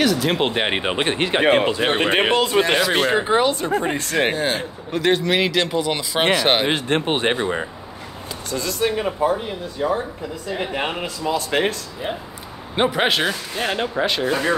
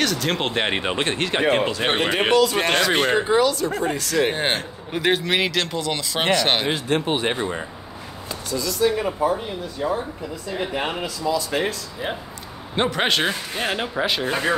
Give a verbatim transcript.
He has a dimple daddy though. Look at it. He's got Yo, dimples everywhere. The dimples dude. with yeah, the everywhere. speaker grills are pretty sick. Yeah. Look, there's many dimples on the front yeah, side. There's dimples everywhere. So is this thing gonna party in this yard? Can this thing yeah. get down in a small space? Yeah. No pressure. Yeah, no pressure. Have you ever